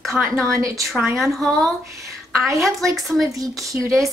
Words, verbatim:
Cotton On try on haul. I have like some of the cutest